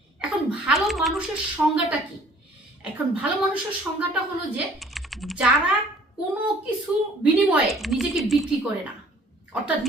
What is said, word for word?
এখন ভালো মানুষের সংজ্ঞাটা কি? এখন ভালো মানুষের সংজ্ঞাটা হলো যে যারা কোনো কিছু বিনিময়ে নিজেকে বিক্রি করে না, অর্থাৎ